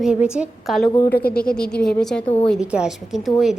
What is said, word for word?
ভেবেছে কালো গরুটাকে দেখে দিদি ভেবেছে হয়তো ও এদিকে আসবে, কিন্তু ও